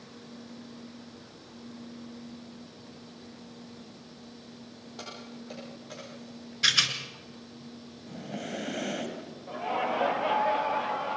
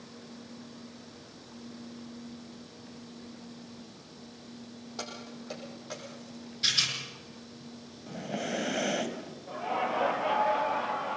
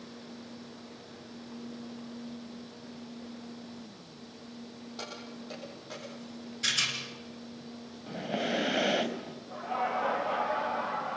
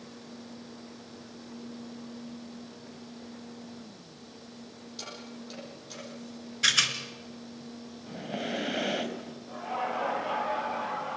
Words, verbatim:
(no speech)